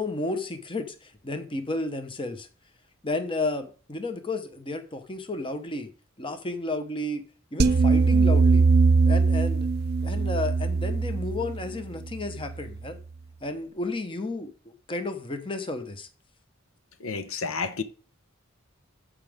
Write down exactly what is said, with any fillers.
more secrets than people themselves. Then, uh, you know, because they are talking so loudly, laughing loudly, even fighting loudly, and and and uh, and then they move on as if nothing has happened, and, and only you kind of witness all this. Exactly.